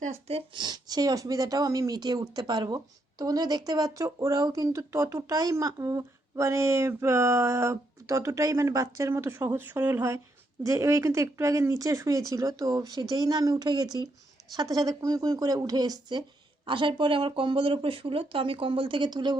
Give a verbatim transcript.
আস্তে আস্তে সেই অসুবিধাটাও আমি মিটিয়ে উঠতে পারবো। তো বন্ধুরা দেখতে পাচ্ছ ওরাও কিন্তু ততটাই মানে ততটাই মানে বাচ্চার মতো সহজ সরল হয় যে ওই কিন্তু একটু আগে নিচে শুয়েছিল, তো সেটাই না আমি উঠে গেছি সাথে সাথে কুমি কুমি করে উঠে এসছে। আসার পরে আমার কম্বলের উপরে শুলো, তো আমি কম্বল থেকে তুলে